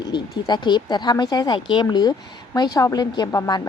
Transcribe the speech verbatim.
ลิงก์ที่ใต้คลิปแต่ถ้าไม่ใช่สายเกมหรือไม่ชอบเล่นเกมประมาณ